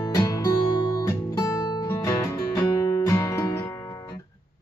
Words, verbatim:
(no speech)